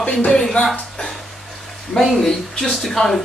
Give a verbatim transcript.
I've been doing that mainly just to kind of